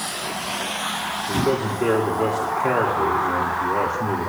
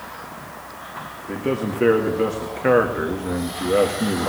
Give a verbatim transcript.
It doesn't bear the best of character than to ask me to